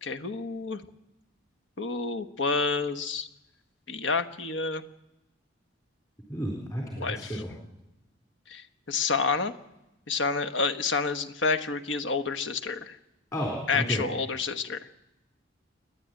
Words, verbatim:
Okay, who who was Byakuya Ooh, I life? guess. Hisana. Hisana. Uh, Hisana is in fact Rukia's older sister, Oh, actual okay. older sister.